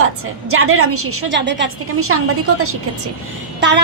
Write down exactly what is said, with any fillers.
আছে যাদের আমি শিষ্য, যাদের কাছ থেকে আমি সাংবাদিকতা শিখেছি, তারা